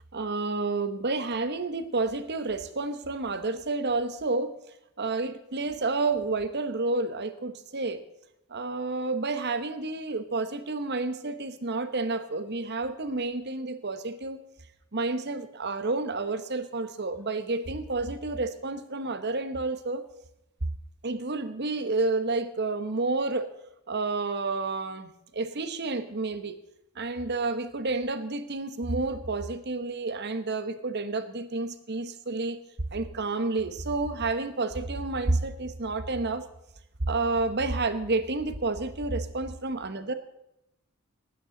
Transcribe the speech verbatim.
Uh, by having the positive response from other side also, uh, it plays a vital role, I could say. Uh, by having the positive mindset is not enough, we have to maintain the positive mindset around ourselves also. By getting positive response from other end also, it will be uh, like uh, more uh, efficient maybe, and uh, we could end up the things more positively, and uh, we could end up the things peacefully and calmly. So having positive mindset is not enough. Uh, by ha- getting the positive response from another